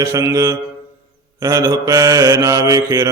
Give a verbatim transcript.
ਸੰਗ ਅਹਦ ਪੈ ਨਾ ਵੇਖੇ